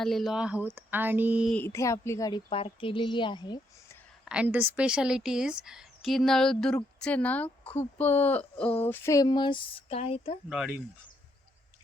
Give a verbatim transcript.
आलेलो आहोत आणि इथे आपली गाडी पार्क केलेली आहे. अँड द स्पेशालिटी इज की नळदुर्गचे ना खूप फेमस काय तर डाळिंब